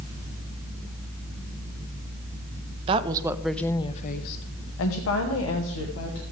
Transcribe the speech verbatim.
That was what Virginia faced, and she finally answered it by